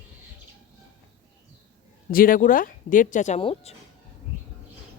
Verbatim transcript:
জিরা গুঁড়া দেড় চা চামচ,